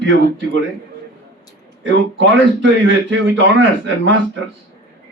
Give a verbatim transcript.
বিয়ে ভর্তি করে এবং কলেজ তৈরি হয়েছে উইথ অনার্স এন্ড মাস্টার্স।